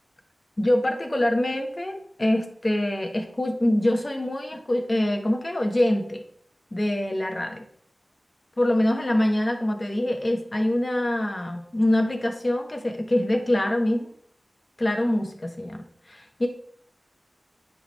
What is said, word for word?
Yo particularmente, este, escu- yo soy muy, escu- eh, ¿cómo es que? Oyente de la radio. Por lo menos en la mañana, como te dije, es, hay una, una aplicación que, se, que es de Claro mismo, Claro Música se llama.